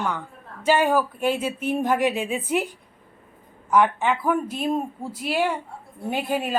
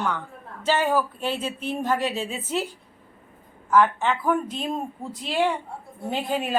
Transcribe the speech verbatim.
মা যাই হোক, এই যে তিন ভাগে রেঁধেছি আর এখন ডিম কুচিয়ে মেখে নিলাম।